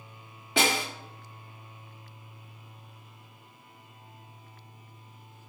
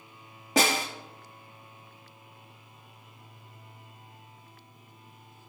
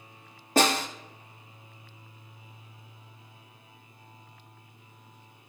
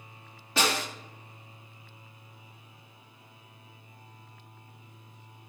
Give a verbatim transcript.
(no speech)